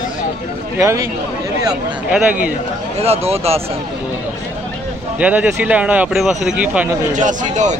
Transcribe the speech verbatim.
भी ਇਹਦਾ ਕੀ ਹੈ? ਇਹਦਾ दो दस है। ज्यादा जैसी लैना अपने वास्ते की फाइनल पचासी का हो